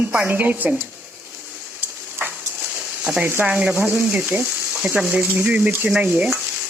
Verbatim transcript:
पाणी घ्यायचं नाही. आता हे चांगलं भाजून घेते. ह्याच्यामध्ये हिरवी मिरची नाहीये,